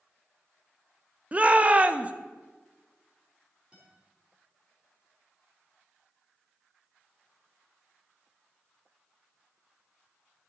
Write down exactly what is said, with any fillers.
Loose!